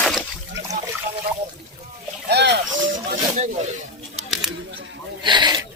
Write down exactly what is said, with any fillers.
হ্যাঁ